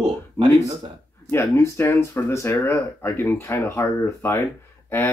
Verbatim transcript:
Cool. I didn't know that. Yeah, newsstands for this era are getting kind of harder to find.